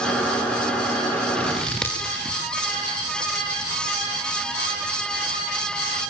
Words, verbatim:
(no speech)